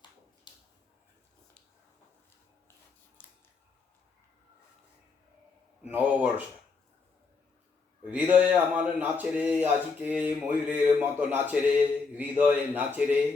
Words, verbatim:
নববর্ষ। হৃদয়ে আমার নাচে রে, আজিকে ময়ূরের মতো নাচে রে, হৃদয়ে নাচে রে।